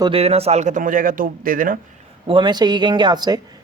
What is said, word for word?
तो दे देना, साल खत्म हो जाएगा तो दे देना। वो हमेशा ये कहेंगे आपसे